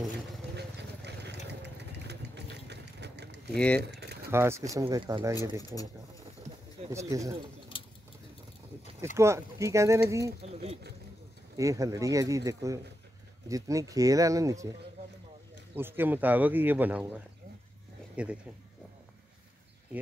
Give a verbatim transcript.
ये खास किस्म का काला है, ये देखें इसके साथ इसको की कहते हैं जी, ये हलड़ी है जी। देखो जितनी खेल है ना नीचे उसके मुताबिक ये बना हुआ है, ये देखें।